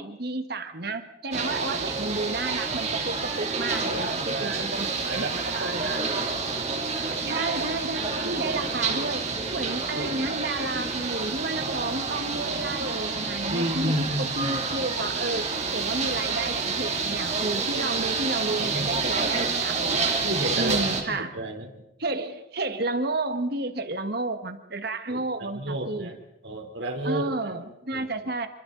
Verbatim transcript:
ที่อีสานนะแต่นะว่าว่ามันดูน่ารักมันกระปุกกระปุกมากได้ได้ได้ได้ราคาด้วยเหมือนอะไรนะดาราคนหนึ่งที่ว่านักร้องต้องได้เลยประมาณนี้ก็คือคือว่าเออเห็นว่ามีรายได้อย่างถูกอย่างเออที่เราเนี่ยที่เราดูเนี่ยได้รายได้ค่ะค่ะเห็ดเห็ดละโงกพี่เห็ดละโงกมั้งรักโงกมั้งค่ะพี่รักโงกน่าจะใช่